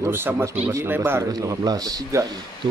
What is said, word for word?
sama tinggi lebar. Tiga nih.